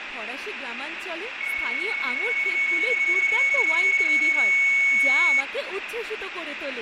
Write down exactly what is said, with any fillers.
ফরাসি গ্রামাঞ্চলে স্থানীয় আঙুর ক্ষেতগুলোয় দুর্দান্ত ওয়াইন তৈরি হয়, যা আমাকে উচ্ছ্বসিত করে তোলে।